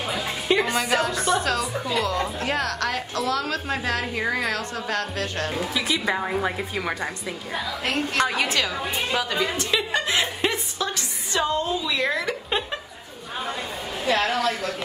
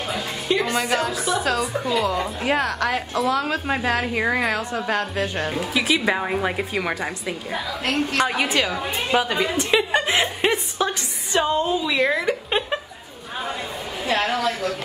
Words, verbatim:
You're oh my so gosh, close. So cool. Yeah, I along with my bad hearing, I also have bad vision. You keep bowing like a few more times. Thank you. Thank you. Oh, you too. Both of you. This looks so weird. Yeah, I don't like looking.